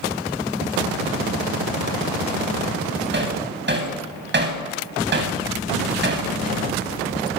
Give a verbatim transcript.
(no speech)